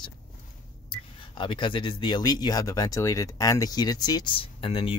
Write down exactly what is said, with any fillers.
Uh, because it is the Elite, you have the ventilated and the heated seats, and then you